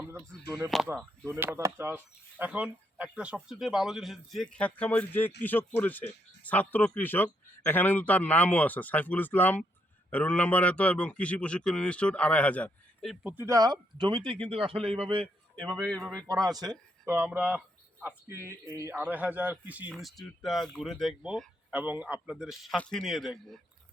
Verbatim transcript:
আমরা করছি ধনে পাতা ধনে পাতার চাষ। এখন একটা সবচেয়ে ভালো জিনিস, যে ক্ষেত খামার যে কৃষক করেছে, ছাত্র কৃষক, এখানে কিন্তু তার নামও আছে, সাইফুল ইসলাম, রোল নাম্বার এত, এবং কৃষি প্রশিক্ষণ ইনস্টিটিউট আড়াই হাজার। এই প্রতিটা জমিতেই কিন্তু আসলে এইভাবে এভাবে এভাবে করা আছে। তো আমরা আজকে এই আড়াই হাজার কৃষি ইনস্টিটিউটটা ঘুরে দেখব এবং আপনাদের সাথে নিয়ে দেখব।